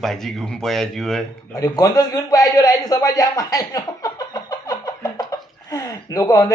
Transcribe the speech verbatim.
भाजी घेऊन पायाची होय. अरे कोणतंच घेऊन पायाची राहिली सभाच्या लोक